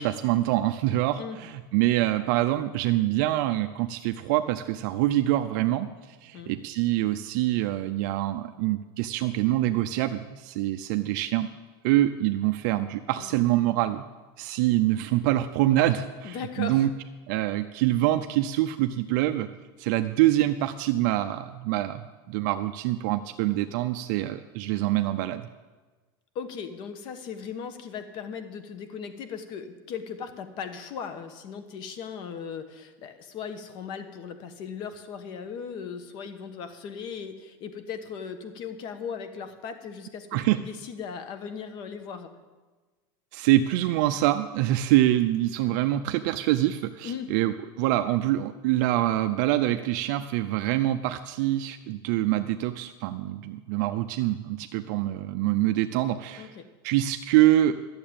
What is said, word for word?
passe moins de temps, hein, dehors. Mmh. Mais, heu, par exemple, j'aime bien, heu, quand il fait froid parce que ça revigore vraiment et Mmh. puis aussi, heu, il y a un une question qui est non négociable, c'est celle des chiens. Eux, ils vont faire du harcèlement moral s'ils ne font pas leur promenade. D'accord. Donc, heu, qu'il vente, qu'il souffle ou qu'il pleuve, c'est la deuxième partie de ma ma de ma routine pour un petit peu me détendre, c'est, heu, je les emmène en balade. OK, donc ça, c'est vraiment ce qui va te permettre de te déconnecter parce que quelque part, tu as pas le choix, heu, sinon tes chiens, heu, bah, soit ils seront mal pour le passer leur soirée à eux, heu, soit ils vont te harceler et et peut-être, heu, toquer au carreau avec leurs pattes jusqu'à ce que tu décides à à venir, heu, les voir. C'est plus ou moins ça. C'est ils sont vraiment très persuasifs et Mmh. heu, voilà, en plus la balade avec les chiens fait vraiment partie de ma détox, enfin de de ma routine un petit peu pour me me me détendre OK. puisque